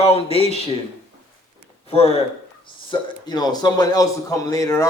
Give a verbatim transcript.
foundation for, you know, someone else to come later on.